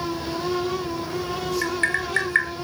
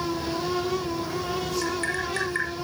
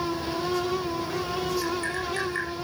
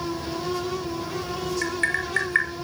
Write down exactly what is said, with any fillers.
(no speech)